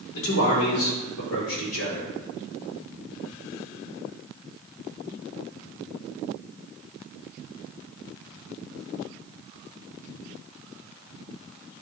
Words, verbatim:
The two armies approached each other.